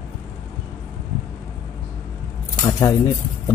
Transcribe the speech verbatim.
Ada ini